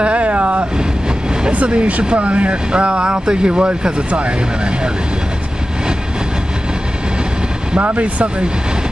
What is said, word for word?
Hey, uh, what's something you should put on here? Well, I don't think you would because it's not even that heavy yet. Might be something